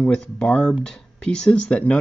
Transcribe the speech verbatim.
with barbed pieces that no